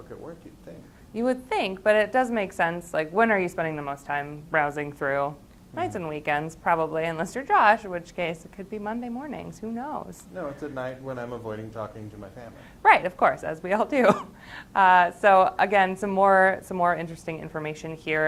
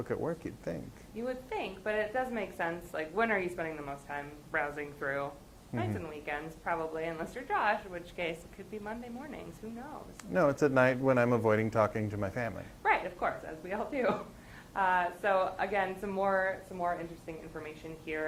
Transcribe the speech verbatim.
At work, you'd think. You would think, but it does make sense. Like, when are you spending the most time browsing through? Mm-hmm. Nights and weekends, probably, unless you're Josh, in which case it could be Monday mornings. Who knows? No, it's at night when I'm avoiding talking to my family. Right, of course, as we all do. Uh, so again, some more some more interesting information here.